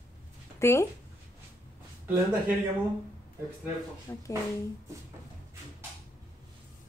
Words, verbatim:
Τι? Πλένε τα χέρια μου. Επιστρέφω. Okay.